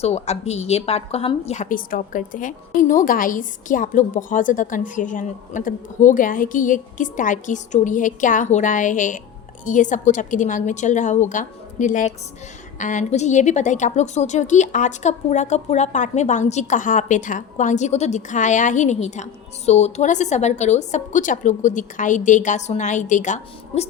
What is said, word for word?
तो so, अभी ये पार्ट को हम यहाँ पे स्टॉप करते हैं। आई नो गाइस कि आप लोग बहुत ज़्यादा कन्फ्यूजन मतलब हो गया है कि ये किस टाइप की स्टोरी है, क्या हो रहा है, ये सब कुछ आपके दिमाग में चल रहा होगा। रिलैक्स। एंड मुझे ये भी पता है कि आप लोग सोच रहे हो कि आज का पूरा का पूरा पार्ट में वांग जी कहाँ पे था, वांग जी को तो दिखाया ही नहीं था। सो so, थोड़ा सा सब्र करो, सब कुछ आप लोगों को दिखाई देगा, सुनाई देगा। बस